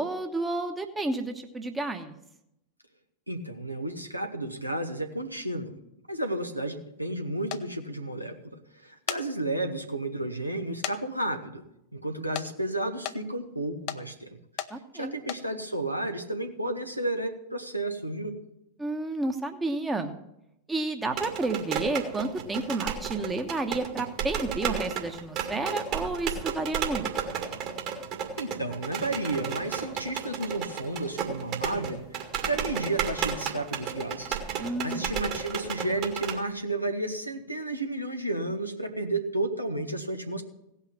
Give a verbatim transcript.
todo ou depende do tipo de gás? Então, né, o escape dos gases é contínuo, mas a velocidade depende muito do tipo de molécula. Gases leves, como hidrogênio, escapam rápido, enquanto gases pesados ficam um pouco mais tempo. Já Ok. tempestades solares também podem acelerar esse processo, viu? Hum, não sabia. E dá para prever quanto tempo Marte levaria para perder o resto da atmosfera ou isso varia muito? Então, né, varia, mas cientistas usam sondas como a Maven para medir a taxa de escape dos gases. As Hum, estimativas sugerem que Marte levaria centenas de milhões de anos para perder totalmente a sua atmosfera.